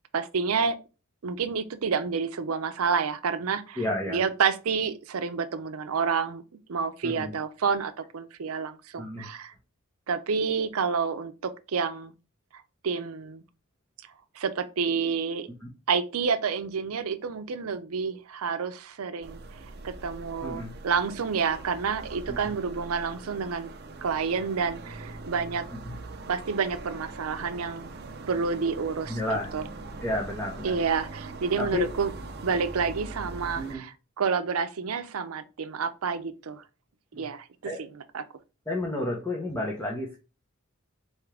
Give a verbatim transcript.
Pastinya mungkin itu tidak menjadi sebuah masalah ya, karena Iya iya. dia pasti sering bertemu dengan orang, mau via Mhm. telepon ataupun via langsung. Mhm. Tapi kalau untuk yang tim seperti Mhm. I-T atau engineer itu mungkin lebih harus sering ketemu Mhm. langsung ya, karena itu kan Mhm. berhubungan langsung dengan klien dan banyak Mhm. pasti banyak permasalahan yang perlu diurus Jelas, gitu. iya benar benar. Iya, jadi Tapi menurutku balik lagi sama Mhm. kolaborasinya sama tim apa gitu. Iya, itu sih menurut aku. Tapi menurutku ini balik lagi